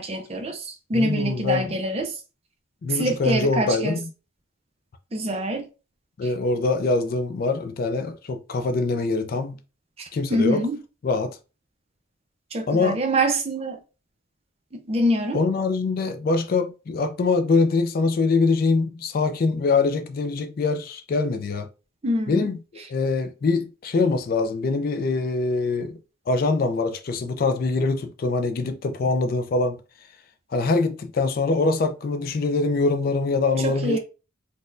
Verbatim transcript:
tercih ediyoruz. Günübirlik gider geliriz. Silifke'ye birkaç kez. Güzel. Ee, orada yazdığım var bir tane. Çok kafa dinleme yeri tam. Kimse de yok. Rahat. Çok güzel. Ama Ya Mersin'de dinliyorum. onun haricinde başka aklıma böyle direkt sana söyleyebileceğim sakin ve ailecek gidebilecek bir yer gelmedi ya. Hmm. Benim e, bir şey olması lazım. Benim bir e, ajandam var açıkçası. Bu tarz bilgileri tuttuğum hani gidip de puanladığım falan. Hani her gittikten sonra orası hakkında düşüncelerimi, yorumlarımı ya da Çok anılarımı iyi.